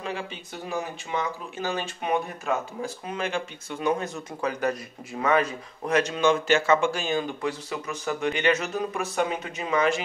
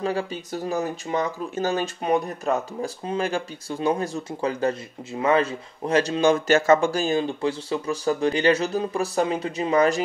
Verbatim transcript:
megapixels na lente macro e na lente com modo retrato, mas como megapixels não resulta em qualidade de imagem, o Redmi nove T acaba ganhando, pois o seu processador ele ajuda no processamento de imagem